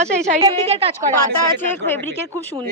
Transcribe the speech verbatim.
আচ্ছা এই সাইডে ফেব্রিকের কাজ করা আছে, পাতা আছে ফেব্রিকের, খুব সুন্দর।